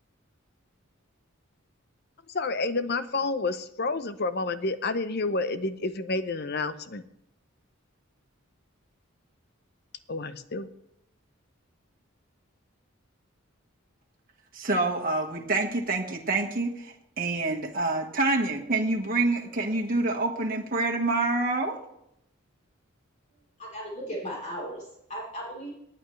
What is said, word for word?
I'm sorry, Ada, my phone was frozen for a moment. Did- I didn't hear what it did, if you made an announcement. Oh, I still. So uh, we thank you, thank you, thank you. And uh, Tanya, can you bring, can you do the opening prayer tomorrow? I got to look at my hours. I, I believe